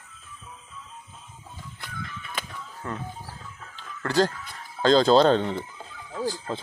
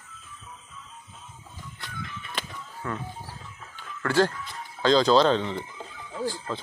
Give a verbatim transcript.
പിടിച്ചേ. അയ്യോ ചോര വരുന്നത്.